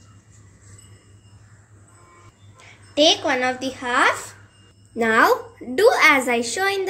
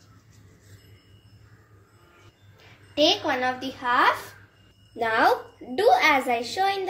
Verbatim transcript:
Take one of the half. Now do as I show in the